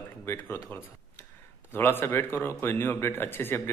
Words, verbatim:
wait करो थोड़ा सा, तो थोड़ा सा वेट करो, कोई न्यू अपडेट, अच्छे से अपडेट